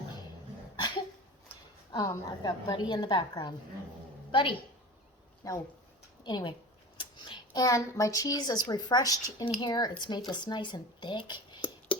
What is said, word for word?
um, I've got Buddy in the background. Buddy. No. Anyway. And my cheese is refreshed in here. It's made this nice and thick.